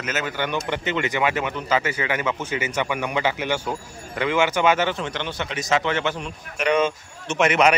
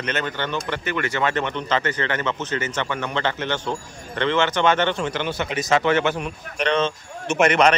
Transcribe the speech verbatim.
मित्रांनो प्रत्येक व्हिडिओच्या माध्यमातून तात्या शेठ आणि बापू शेठ यांचा आपण नंबर टाकलेला असतो। रविवारचा बाजार असतो मित्रांनो सकाळी सात वाजेपासून तर दुपारी बारा